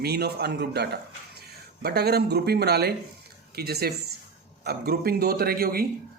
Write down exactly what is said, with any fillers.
Mean of ungroup data. But अगर हम grouping बना लें कि जैसे अब ग्रुपिंग दो तरह की होगी,